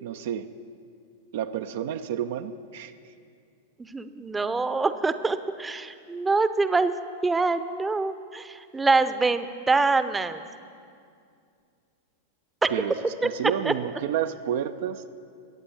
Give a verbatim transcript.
No sé, la persona, el ser humano. No, no, Sebastián, no. Las ventanas. Pero eso es casi lo mismo que las puertas.